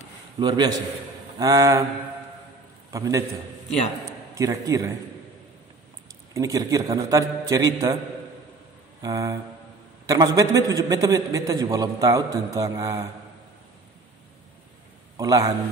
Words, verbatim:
Luar biasa. Uh, Pak Pendeta. Ya. Kira-kira, ini kira-kira karena tadi cerita, uh, termasuk beta-beta beta-beta juga belum tahu tentang uh, olahan